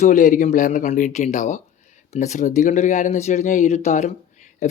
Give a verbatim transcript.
പോലെയായിരിക്കും പ്ലെയറിൻ്റെ കണ്ടിന്യൂറ്റി ഉണ്ടാവുക. പിന്നെ ശ്രദ്ധിക്കേണ്ട ഒരു കാര്യം എന്ന് വെച്ച് കഴിഞ്ഞാൽ ഈ ഒരു താരം